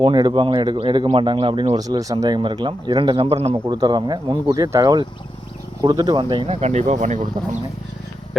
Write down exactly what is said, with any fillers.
Phone எடுப்பாங்களா எடுக்க எடுக்க மாட்டாங்களா அப்படின்னு ஒரு சிலர் சந்தேகம் இருக்கலாம். இரண்டு நம்பர் நம்ம கொடுத்துட்றாங்க. முன்கூட்டியே தகவல் கொடுத்துட்டு வந்தீங்கன்னா கண்டிப்பாக பண்ணி கொடுத்துட்றாங்க.